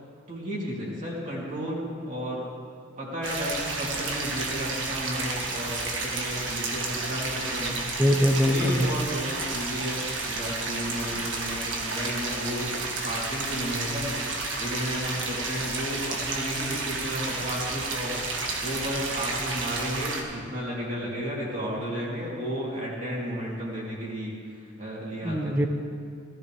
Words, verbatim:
तो ये चीज़ है सेल्फ कंट्रोल और पता है टाइम कब तक मुझे लेके रखना है और कब तक मैं लेके रुकना है खुद को। तो ये बहुत हेल्प मिली है या फ़ोन और यूज़ करने से मोबाइल में वो आदतें जो नहीं है ना, वो नहीं हम करते हैं वो अपने लिए भी सोचते हैं वापस और वो बस आँखें मारेंगे, जितना लगेगा लगेगा नहीं तो आउट हो जाएँगे, वो एट द एंड मोमेंटम देने के ही अ, लिए आते हुँ, जी। हैं।